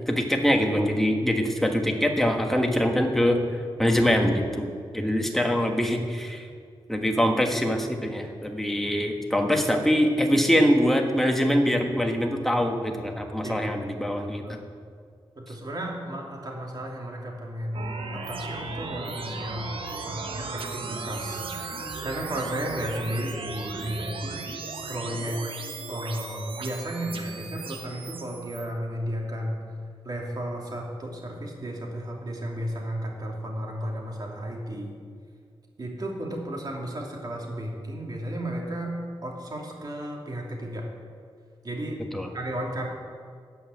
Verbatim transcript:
ke tiketnya gitu kan. Jadi jadi suatu tiket yang akan dikirimkan ke manajemen gitu. Jadi sekarang lebih lebih kompleks sih mas itunya, lebih kompleks tapi efisien buat manajemen biar manajemen tuh tahu gitu kan apa masalah yang ada di bawah gitu. Betul, sebenarnya akar masalahnya mereka pengen atasi itu adalah masalah efektivitas. Karena kalau saya dari sendiri proyek orang biasanya biasanya perusahaan itu kalau dia menyediakan level satu service dia sampai helpdesk yang biasa ngangkat telepon orang kalau ada masalah I T, itu untuk perusahaan besar sekelas banking biasanya mereka outsource ke pihak ketiga. Jadi karyawan